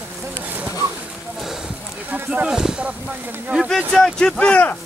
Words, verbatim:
İpi çek, ipi!